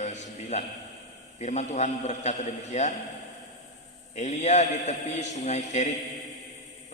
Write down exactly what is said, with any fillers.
sembilan. Firman Tuhan berkata demikian, Elia di tepi sungai Kerit